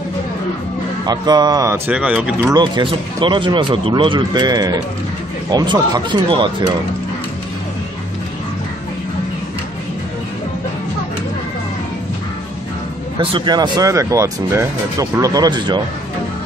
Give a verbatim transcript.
아까 제가 여기 눌러 계속 떨어지면서 눌러줄 때 엄청 박힌 것 같아요. 횟수 꽤나 써야 될 것 같은데 또 굴러 떨어지죠.